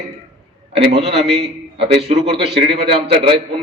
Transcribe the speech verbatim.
आणि म्हणून आम्ही आता सुरू करतो. शिर्डीमध्ये आमचा ड्राईव्ह पूर्ण